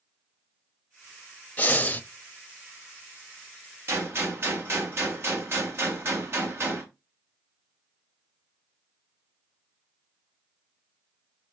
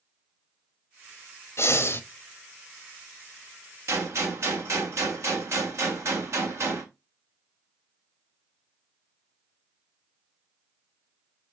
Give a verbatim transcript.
(no speech)